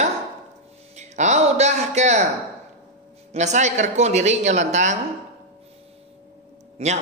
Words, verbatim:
Au dah ka ngasay karkon diri nya lantang nya